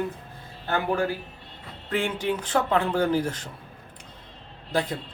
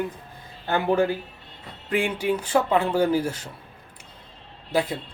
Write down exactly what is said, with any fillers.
Embroidery, printing সব পাঠান বাজার নিজস্ব। দেখেন